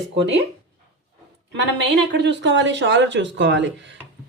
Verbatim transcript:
వేసుకొని మనం మెయిన్ ఎక్కడ చూసుకోవాలి, షోల్డర్ చూసుకోవాలి.